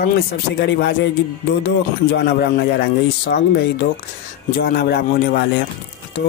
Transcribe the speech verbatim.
Song में सबसे गरीब आ जाएगी दो दो जॉन अब्राहम नजर आएंगे। इस सॉन्ग में ही दो जॉन अब्राहम होने वाले हैं। तो